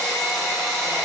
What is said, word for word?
(no speech)